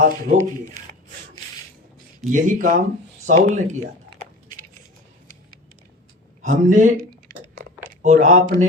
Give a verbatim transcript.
हाथ रोक लिया। यही काम साउल ने किया था। हमने और आपने